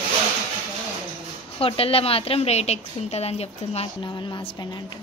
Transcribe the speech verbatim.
హోటల్లో మాత్రం రేట్ ఎక్కువ ఉంటుంది అని చెప్తున్నామని మా హస్బెండ్ అంటున్నాను.